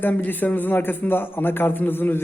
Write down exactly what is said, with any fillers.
Bilgisayarınızın arkasında anakartınızın üzerinde